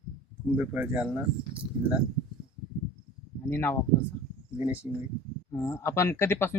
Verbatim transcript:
कुंभेफळ जालना जिल्हा. आणि नाव आपलं सर? दिनेश इंगळे. आपण कधीपासून